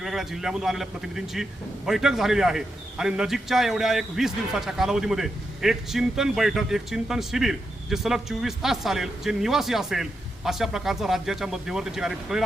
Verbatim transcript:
वेगवेगळ्या जिल्ह्यामधून आलेल्या प्रतिनिधींची बैठक झालेली आहे आणि नजीकच्या एवढ्या एक वीस दिवसाच्या कालावधीमध्ये एक चिंतन बैठक, एक चिंतन शिबिर जे सलग चोवीस तास चालेल, जे निवासी असेल अशा प्रकारचं राज्याच्या मध्यवर्ती ठिकाणी